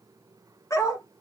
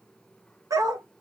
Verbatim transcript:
(no speech)